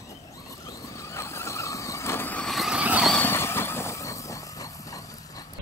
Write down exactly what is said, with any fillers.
(no speech)